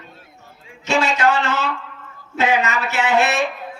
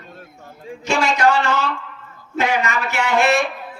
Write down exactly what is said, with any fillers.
कि मैं कौन हूँ, मेरा नाम क्या है,